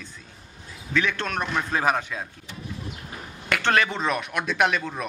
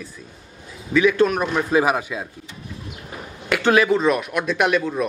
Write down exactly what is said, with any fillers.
দিলে একটু অন্যরকমের ফ্লেভার আসে আর কি। একটু লেবুর রস, অর্ধেকটা লেবুর রস